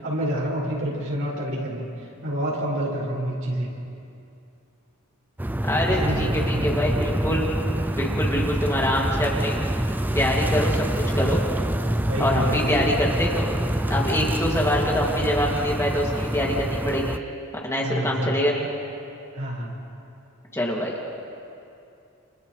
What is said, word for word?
अब मैं जा रहा हूँ अपनी प्रिपरेशन और तगड़ी करने। मैं बहुत फंबल कर रहा हूँ ये चीज़ें। अरे ठीक है ठीक है भाई, बिल्कुल बिल्कुल बिल्कुल तुम आराम से अपनी तैयारी करो, सब कुछ करो और हम भी तैयारी करते। तो अब एक दो सवाल का तो हम भी जवाब नहीं दे पाए तो उसकी तैयारी करनी पड़ेगी, वरना ऐसे तो काम चलेगा। हाँ हाँ चलो भाई।